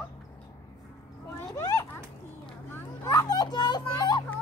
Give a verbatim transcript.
What is it? Up here. Look at Jason.